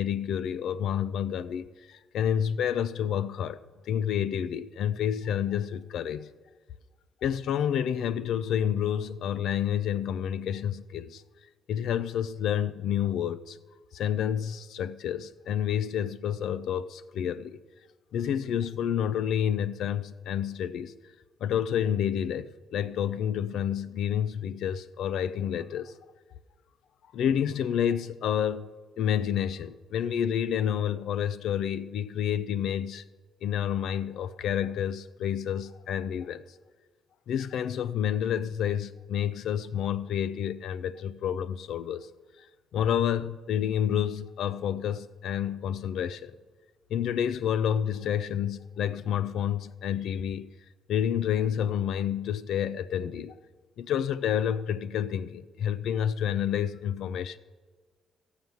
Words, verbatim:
Marie Curie, or Mahatma Gandhi can inspire us to work hard, think creatively, and face challenges with courage. A strong reading habit also improves our language and communication skills. It helps us learn new words, sentence structures, and ways to express our thoughts clearly. This is useful not only in exams and studies, but also in daily life, like talking to friends, giving speeches, or writing letters. Reading stimulates our imagination. When we read a novel or a story, we create images in our mind of characters, places, and events. These kinds of mental exercise makes us more creative and better problem solvers. Moreover, reading improves our focus and concentration. In today's world of distractions like smartphones and T V, reading trains our mind to stay attentive. It also develops critical thinking, helping us to analyze information